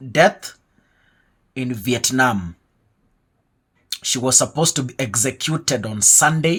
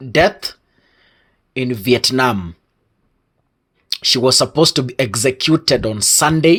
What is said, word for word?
death in Vietnam. She was supposed to be executed on Sunday,